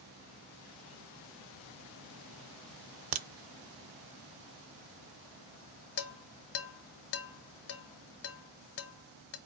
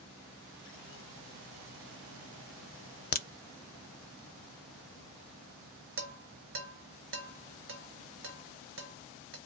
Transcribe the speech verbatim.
(no speech)